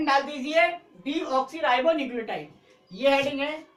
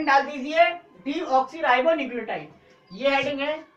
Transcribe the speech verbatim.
डाल दीजिए डीऑक्सीराइबोन्यूक्लियोटाइड, ये हेडिंग है